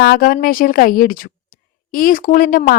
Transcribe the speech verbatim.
രാഘവൻ മേശയിൽ കൈയടിച്ചു. ഈ സ്കൂളിന്റെ